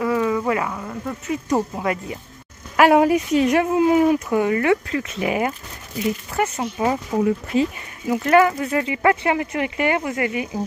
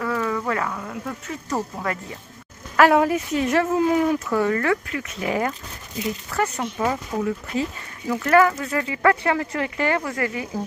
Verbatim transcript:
euh, voilà, un peu plus taupe, on va dire. Alors les filles, je vous montre le plus clair. Il est très sympa pour le prix. Donc là, vous n'avez pas de fermeture éclair, vous avez une